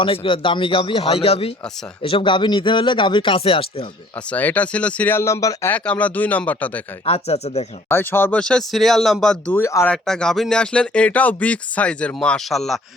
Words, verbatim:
অনেক দামি গাভী, হাই গাভী। আচ্ছা, এসব গাভী নিতে হলে গাভীর কাছে আসতে হবে। আচ্ছা, এটা ছিল সিরিয়াল নাম্বার এক, আমরা দুই নাম্বারটা দেখাই। আচ্ছা আচ্ছা দেখাও ভাই। সর্বশেষ সিরিয়াল নাম্বার দুই আর একটা গাভী নিয়ে আসলেন, এটাও বিগ সাইজের মাশাআল্লাহ।